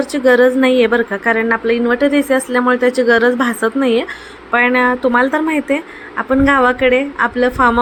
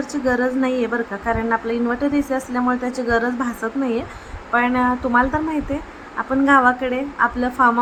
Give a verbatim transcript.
ची गरज नाही आहे बरं का, कारण आपलं इन्व्हर्टर ए सी असल्यामुळे त्याची गरज भासत नाही आहे. पण तुम्हाला तर माहिती आहे आपण गावाकडे आपलं फार्म